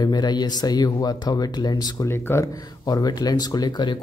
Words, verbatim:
मेरा ये सही हुआ था वेटलैंड्स को लेकर। और वेटलैंड्स को लेकर एक